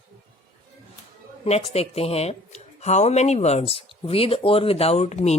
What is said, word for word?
next देखते हैं how many words with और विदाउट मीनिंग